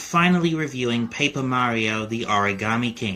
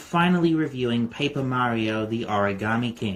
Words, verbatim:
finally reviewing Paper Mario: The Origami King.